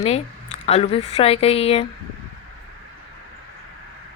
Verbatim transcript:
ने आलू भी फ्राई करी है।